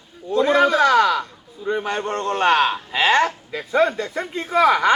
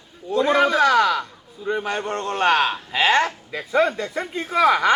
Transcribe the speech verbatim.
কোমরের মধ্যে সুরের মায়ের বড় গলা হ্যাঁ দেখছেন দেখছেন কি কয়